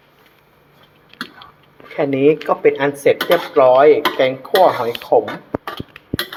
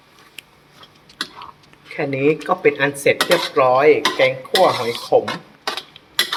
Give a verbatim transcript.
แค่นี้ก็เป็นอันเสร็จเรียบร้อยแกงคั่วหอยขม